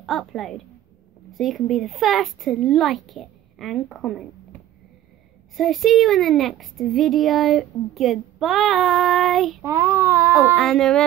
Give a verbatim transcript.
upload, so you can be the first to like it and comment. So see you in the next video. Goodbye. Bye. Oh, and remember